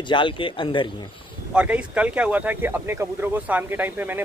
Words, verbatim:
जाल के अंदर ही है। और गाइस कल क्या हुआ था कि अपने कबूतरों को शाम के टाइम पे मैंने